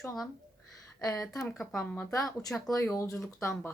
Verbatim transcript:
Şu an e, tam kapanmada uçakla yolculuktan bahsediyorum.